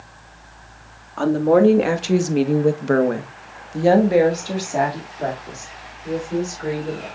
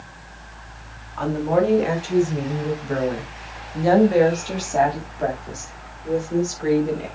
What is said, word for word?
On the morning after his meeting with Berwin, the young barrister sat at breakfast with Miss Greeb and